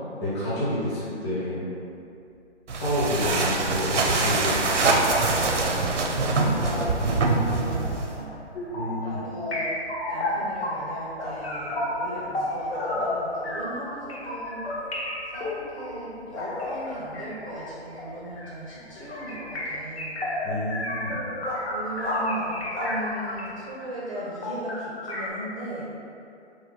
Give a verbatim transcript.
내 가족이 있을 때 아 더 남편이랑 얘기할 때 왜 안 싸웠어? 왜냐면 결혼하고서도 싸운 게 열 번이 안 될 거야. 지금 결혼한 지 한 십칠 년 됐거든. 음. 왜냐면 남편이 이제 서로에 대한 이해가 깊기는 한데